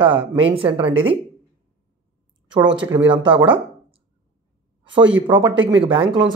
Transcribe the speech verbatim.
Main centre అండి ఇది. చూడవచ్చు ఇక్కడ మీరంతా కూడా. సో ఈ ప్రాపర్టీకి మీకు బ్యాంక్ లోన్స్